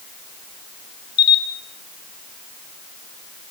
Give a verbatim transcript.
(no speech)